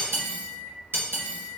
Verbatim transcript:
(no speech)